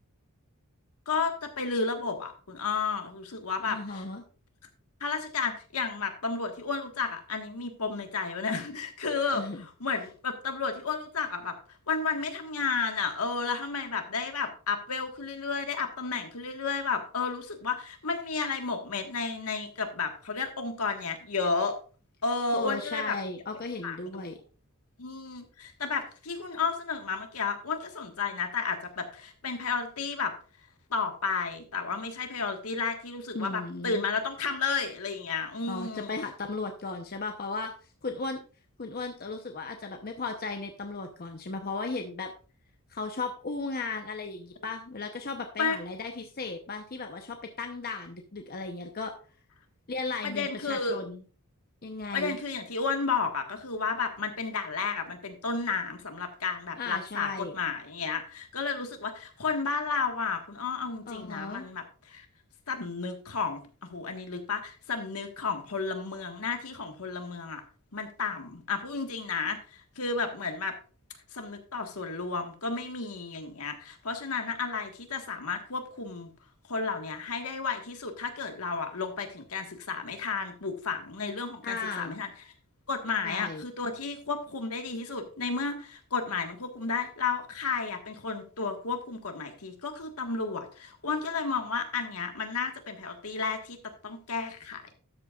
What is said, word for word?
ก็จะไปรื้อระบบอ่ะคุณอ้อรู้สึกว่าแบบอ่าฮะข้าราชการอย่างแบบตำรวจที่อ้วนรู้จักอ่ะอันนี้มีปมในใจวะเนี่ยคือเหมือนแบบตำรวจที่อ้วนรู้จักอ่ะแบบวันวันไม่ทำงานอ่ะเออแล้วทำไมแบบได้แบบอัพเวลขึ้นเรื่อยๆได้อัพตำแหน่งขึ้นเรื่อยๆแบบเออรู้สึกว่ามันมีอะไรหมกเม็ดในในกับแบบเขาเรียกองค์กรเนี่ยเยอะเออโอ้อ้วนก็เลใช่ยแบบอ้อก็เห็นด้วยอืมแต่แบบที่คุณอ้อเสนอมาเมื่อกี้อ้วนก็สนใจนะแต่อาจจะแบบเป็น priority แบบต่อไปแต่ว่าไม่ใช่ priority แรกที่รู้สึกอืว่าแบบตื่นมามแล้วต้องทำเลยอะไรอย่างเงี้ยอือ๋อมจะไปหาตำรวจก่อนใช่ป่ะเพราะว่าคุณอ้วนคุณอ้วนจะรู้สึกว่าอาจจะแบบไม่พอใจในตำรวจก่อนใช่ไหมเพราะว่าเห็นแบบเขาชอบอู้งานอะไรอย่างงี้ป่ะเวลาก็ชอบแบบไปหารายได้พิเศษป่ะที่แบบว่าชอบไปตั้งด่านดึกๆอะไรเงี้ยแล้วก็เรียรายประเงินประเด็นคือ ชาชนยังไงประเด็นคืออย่างที่อ้วนบอกอ่ะก็คือว่าแบบมันเป็นด่านแรกอ่ะมันเป็นต้นน้ำสำหรับการแบบอ่ารักใช่ษากฎหมายอย่างเงี้ยก็เลยรู้สึกว่าคนบ้านเราอ่ะคุณอ้อเอาจริงๆนะอือฮะมันแบบสำนึกของโอ้โหอันนี้ลึกปะสำนึกของพลเมืองหน้าที่ของพลเมืองอ่ะมันต่ำอ่ะพูดจริงๆนะคือแบบเหมือนแบบสำนึกต่อส่วนรวมก็ไม่มีอย่างเงี้ยเพราะฉะนั้นนะอะไรที่จะสามารถควบคุม คนเหล่านี้ให้ได้ไวที่สุดถ้าเกิดเราอะลงไปถึงการศึกษาไม่ทันปลูกฝังในเรื่องของอ่การศึกษาไม่ทัานกฎหมายใช่อะคือตัวที่ควบคุมได้ดีที่สุดในเมื่อกฎหมายมันควบคุมได้แล้วใครอะเป็นคนตัวควบคุมกฎหมายทีก็คือตำรวจอ้วนก็เลยมองว่าอันเนี้ยมันน่าจะเป็น priority แรกที่ต้องแก้ไข